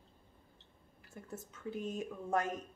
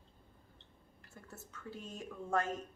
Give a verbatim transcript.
It's like this pretty light